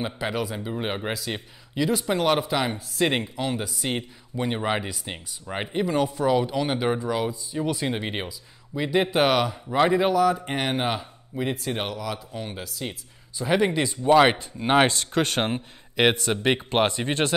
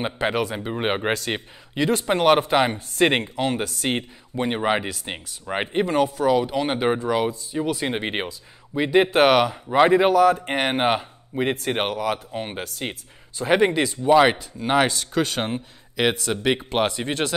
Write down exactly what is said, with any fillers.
the pedals and be really aggressive. You do spend a lot of time sitting on the seat when you ride these things, right? Even off-road, on the dirt roads, you will see in the videos. We did uh, ride it a lot, and uh, we did sit a lot on the seats. So having this wide, nice cushion, it's a big plus. If you just